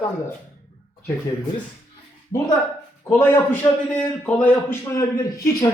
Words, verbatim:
da çekebiliriz. Burada kolay yapışabilir, kolay yapışmayabilir. Hiç önemli